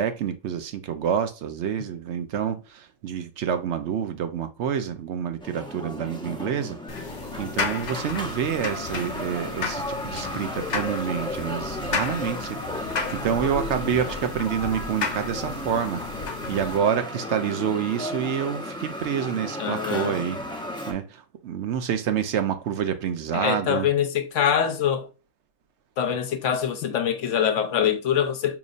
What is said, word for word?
técnicos assim que eu gosto, às vezes, então, de tirar alguma dúvida, alguma coisa, alguma literatura da língua inglesa. Então, você não vê essa, esse tipo de escrita comumente, mas normalmente. Então, eu acabei, acho que, aprendendo a me comunicar dessa forma. E agora cristalizou isso e eu fiquei preso nesse platô Aham. aí, né? Não sei se também se é uma curva de É, aprendizado. talvez nesse caso, talvez nesse caso, se você também quiser levar para leitura, você